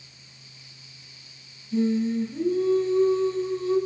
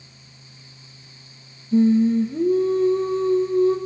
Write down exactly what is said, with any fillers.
Mm-hmm.